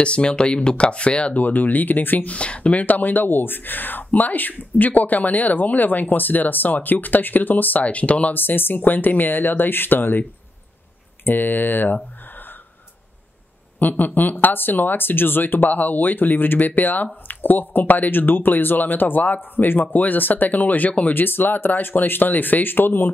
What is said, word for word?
crescimento aí do café, do, do líquido, enfim, do mesmo tamanho da Wolf. Mas, de qualquer maneira, vamos levar em consideração aqui o que está escrito no site. Então, novecentos e cinquenta mililitros é a da Stanley. É... Um, um, um. Aço inox dezoito barra oito, livre de B P A. Corpo com parede dupla e isolamento a vácuo, mesma coisa. Essa tecnologia, como eu disse lá atrás, quando a Stanley fez, todo mundo